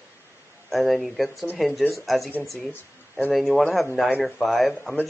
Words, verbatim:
and then you get some hinges, as you can see, and then you want to have nine or five. I'm gonna